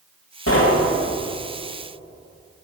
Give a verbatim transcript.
(no speech)